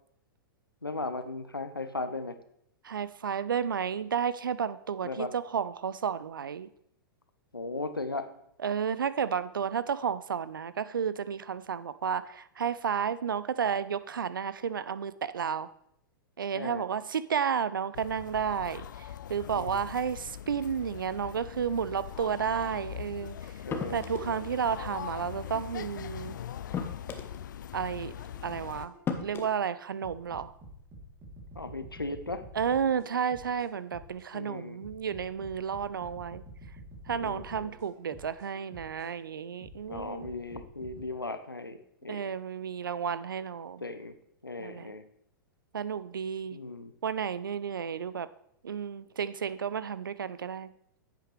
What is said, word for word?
แล้วหมามันไฮไฮไฟว์ได้ไหมไฮไฟว์ได้ไหมได้แค่บางตัวที่ได้แบบเจ้าของเขาสอนไว้โอ้เจ๋งอะเออถ้าเกิดบางตัวถ้าเจ้าของสอนนะก็คือจะมีคำสั่งบอกว่าไฮไฟว์น้องก็จะยกขาหน้าขึ้นมาเอามือแตะเราเออเอถ้าบอกว่า อ sit down น้องก็นั่งได้หรือบอกว่าให้ spin อย่างเงี้ยน้องก็คือหมุนรอบตัวได้เออแต่ทุกครั้งที่เราทำอ่ะเราจะต้องมีอะไรอะไรวะเรียกว่าอะไรขนมเหรออ๋อมีทรีตปะเออใช่ใช่เหมือนแบบเป็นขนมอืมอยู่ในมือล่อน้องไว้ถ้าน้องทำถูกเดี๋ยวจะให้นะอย่างงี้อือ๋อมมีมีรีวอร์ดให้เอนี่อมันมีรางวัลให้น้องเจ๋งเออนั่นแหละเออสนุกดีอืมวันไหนเหนื่อยๆดูแบบอืมเซ็งๆก็มาทำด้วยกันก็ได้